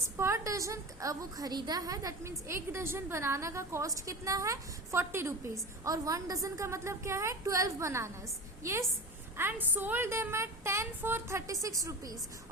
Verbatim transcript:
पर डजन वो खरीदा है, दैट मीन्स एक डजन बनाना का कॉस्ट कितना है फोर्टी रुपीज और वन डजन का मतलब क्या है twelve bananas, yes, and sold them at ten for thirty six rupees.